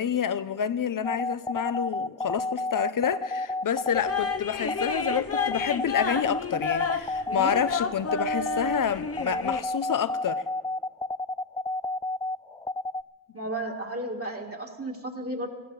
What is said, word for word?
او المغني اللي انا عايزه اسمع له وخلاص خلصت على كده. بس لا، كنت بحسها زمان، كنت بحب الاغاني اكتر يعني. ما اعرفش، كنت بحسها م- محسوسه اكتر. ما هو هقول لك بقى ان اصلا الفتره دي برضه